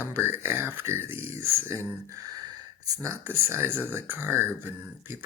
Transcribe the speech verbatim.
number after these, and it's not the size of the carb, and people